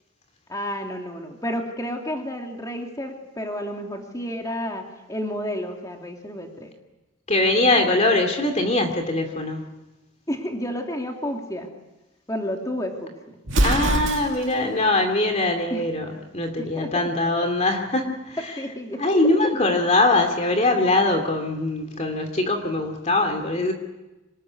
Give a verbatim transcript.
Ah, no, no, no. Pero creo que es del Razer, pero a lo mejor sí era el modelo, o sea, Razer V tres. Que venía de colores. Yo lo tenía este teléfono. Yo lo tenía fucsia. Bueno, lo tuve fucsia. Ah, mira, no, el mío era negro. No tenía tanta onda. Sí, Ay, no me acordaba si habría hablado con, con los chicos que me gustaban. Con eso.